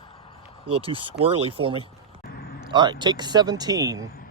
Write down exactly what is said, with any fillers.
A little too squirrely for me. All right, take seventeen.